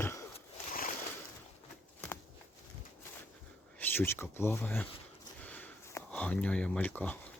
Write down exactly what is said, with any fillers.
Щучка плаває, ганяє малька.